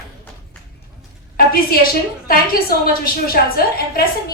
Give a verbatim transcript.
appreciation. Thank you so much, Vishnu Vishal sir, and press and